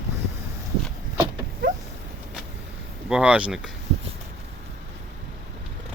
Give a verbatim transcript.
Багажник